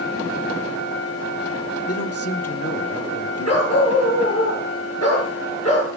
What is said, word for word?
They don't seem to know what they're doing.